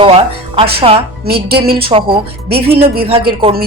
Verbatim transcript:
দেওয়া আশা, mid day meal সহ বিভিন্ন বিভাগের কর্মী